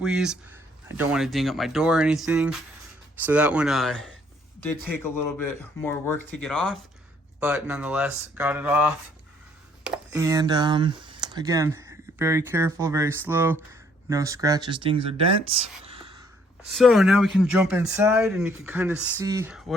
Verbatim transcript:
squeeze. I don't want to ding up my door or anything. So that one uh, did take a little bit more work to get off, but nonetheless got it off. And um, again, very careful, very slow, no scratches, dings, or dents. So now we can jump inside and you can kind of see what